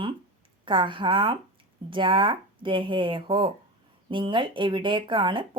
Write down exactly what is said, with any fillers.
കഹാം ജാ രഹേ ഹോ. നിങ്ങൾ എവിടേക്കാണ്